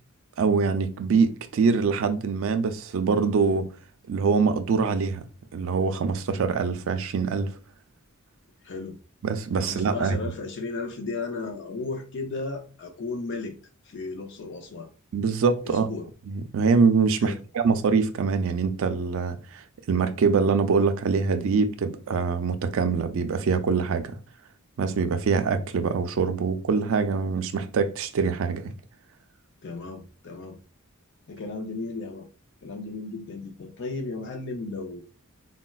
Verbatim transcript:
او يعني كبير كتير لحد ما، بس برضو اللي هو مقدور عليها، اللي هو خمستاشر ألف عشرين ألف. حلو. بس بس لا. خمستاشر ألف عشرين ألف دي أنا أروح كده أكون ملك في الأقصر وأسوان. بالظبط اه. أسبوع. هي مش حلو. محتاجة مصاريف كمان، يعني انت ال- المركبة اللي انا بقولك عليها دي بتبقى متكاملة، بيبقى فيها كل حاجة، بس بيبقى فيها اكل بقى وشرب وكل حاجة، مش محتاج تشتري حاجة يعني. تمام تمام. ده كلام جميل يا مان، كلام جميل جدا جدا. طيب يا معلم، لو